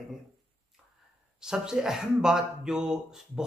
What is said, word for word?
सबसे अहम बात जो